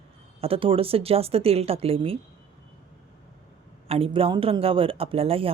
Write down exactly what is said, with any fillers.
आता थोडंसं जास्त तेल टाकले मी आणि ब्राऊन रंगावर आपल्याला ह्या